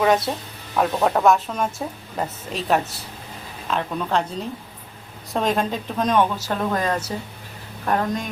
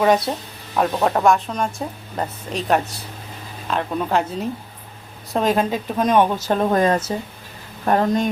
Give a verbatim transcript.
আছে, অল্প কটা বাসন আছে, ব্যাস এই কাজ, আর কোনো কাজ নেই। সব এখানটা একটুখানি অগোছালো হয়ে আছে, কারণ এই